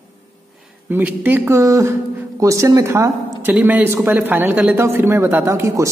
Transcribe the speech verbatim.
Mistake question में था। चलिए मैं इसको पहले फाइनल कर लेता हूँ, फिर मैं बताता हूँ कि क्वेश्चन